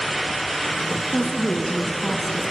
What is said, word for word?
Consider it as